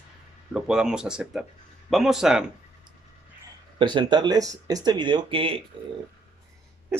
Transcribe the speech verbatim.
lo podamos aceptar. Vamos a presentarles este video que eh, es